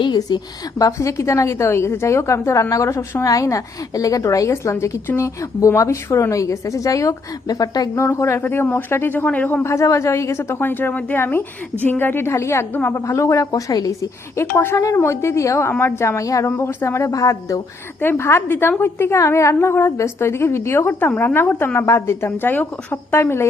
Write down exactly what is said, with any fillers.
গেছি, ভাবছি যে কিতা না কিতা হয়ে গেছে। যাই হোক আমি তো রান্না করা সবসময় আই না, এর লেগে ডরাই গেছিলাম যে কিছু নি বোমা বিস্ফোরণ হয়ে গেছে। আচ্ছা যাই হোক ব্যাপারটা ইগনোর করে এরপর থেকে মশলাটি যখন এরকম ভাজা ভাজা হয়ে গেছে তখন এটার মধ্যে আমি ঝিঙ্গাটি ঢালিয়ে একদম আবার ভালো করে কষাই লেছি। এই কষানোর মধ্যে দিয়েও আমার জামাইয়া আরম্ভ করছে আমার ভাত দেও, তো আমি ভাত দিতাম কই থেকে, আমি রান্না করার ব্যস্ত, এদিকে ভিডিও করতাম রান্না করতাম না ভাত দিতাম। যাই হোক সপ্তাহে মিলাই